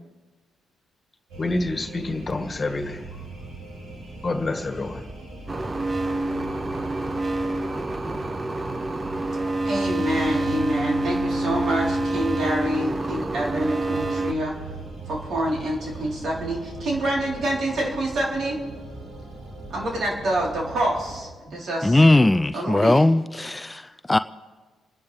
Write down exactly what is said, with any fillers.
We need to speak in tongues, everything. God bless everyone. Amen, amen. Thank you so much, King Gary, King Evan, and Queen Tria, for pouring into Queen Stephanie. King Brandon, you got anything to say to Queen Stephanie? I'm looking at the, the cross. It's just mm, well,